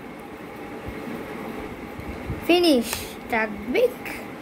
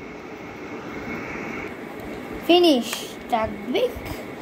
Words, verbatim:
Finish that week.